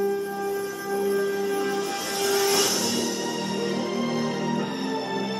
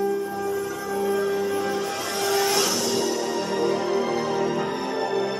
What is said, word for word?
(no speech)